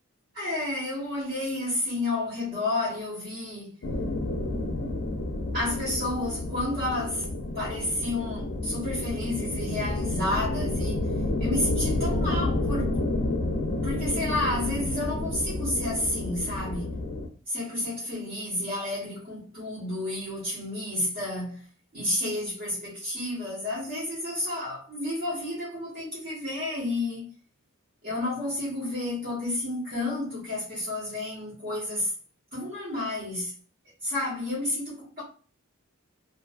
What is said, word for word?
É, eu olhei assim ao redor e eu vi as pessoas, o quanto elas pareciam super felizes e realizadas, e eu me senti tão mal por, porque sei lá, às vezes eu não consigo ser assim, sabe? Cem por cento feliz e alegre com tudo e otimista e cheia de perspectivas. Às vezes eu só vivo a vida como tem que viver e eu não consigo ver todo esse encanto que as pessoas veem em coisas tão normais, sabe? E eu me sinto culpada.